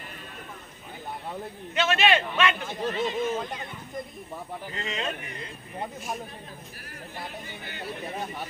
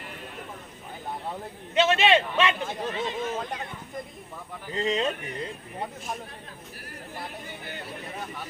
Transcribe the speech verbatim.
ভালো